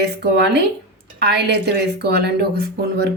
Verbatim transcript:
వేసుకోవాలి. ఆయిల్ అయితే వేసుకోవాలండి ఒక స్పూన్ వరకు.